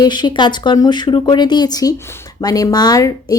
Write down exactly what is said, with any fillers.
এসে কাজকর্ম শুরু করে দিয়েছি। মানে মার